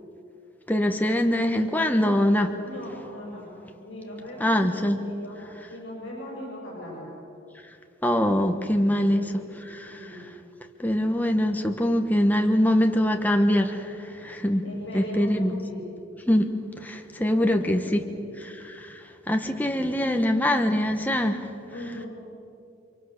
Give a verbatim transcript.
Pero se ven de vez en cuando o no. No, no, no. Ni nos vemos, ah, sí. ni, nos, ni nos vemos ni nos hablamos. Oh, qué mal eso. Pero bueno, supongo que en algún momento va a cambiar. Esperemos. Seguro que sí. Así que es el Día de la Madre allá.